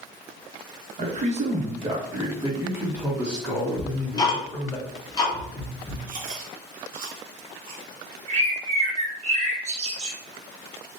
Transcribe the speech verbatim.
I presume, Doctor, that you can tell the scholarly world from that.